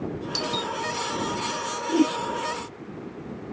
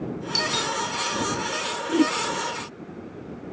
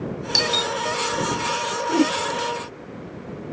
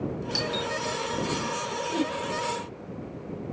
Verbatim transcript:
(no speech)